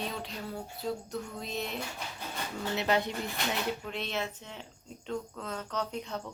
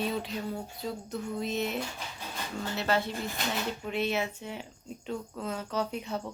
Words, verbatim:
উঠে মুখ চোখ ধুয়ে মানে বাসি বিছানায় পড়েই আছে, একটু কফি খাবো।